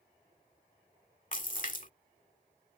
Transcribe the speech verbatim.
(no speech)